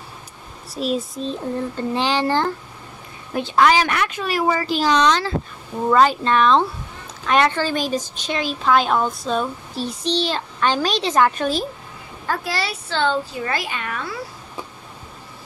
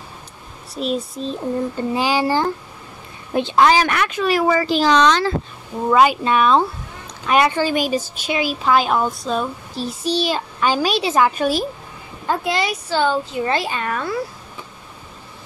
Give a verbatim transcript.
So you see a little banana, which I am actually working on right now. I actually made this cherry pie also. You see, I made this actually. Okay, so here I am.